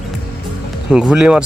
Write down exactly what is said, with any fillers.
গুলি মারছে।